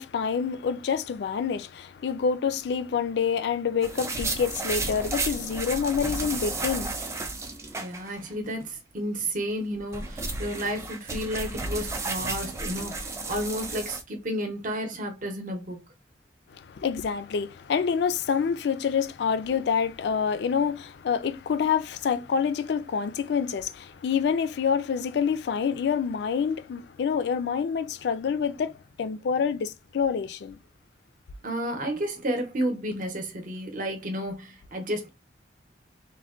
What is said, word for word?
time would just vanish. You go to sleep one day and wake up decades later with zero memories in between. Yeah, actually, that's insane. You know, your life would feel like it was fast, you know, almost like skipping entire chapters in a book. Exactly, and you know, some futurists argue that uh, you know uh, it could have psychological consequences. Even if you're physically fine, your mind, you know, your mind might struggle with the temporal discoloration. Uh, I guess therapy would be necessary, like, you know, adjust